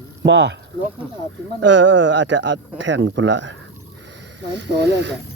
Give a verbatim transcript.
บ่เออเอออาจจะอัดแท่งพุ่นละ